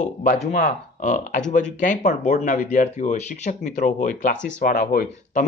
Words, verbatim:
બાજુમાં આજુબાજુ ક્યાંય પણ બોર્ડના વિદ્યાર્થીઓ હોય, શિક્ષક મિત્રો હોય, ક્લાસીસવાળા હોય, તમે